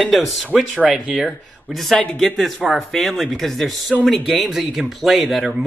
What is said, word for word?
Nintendo Switch right here. We decided to get this for our family because there's so many games that you can play that are more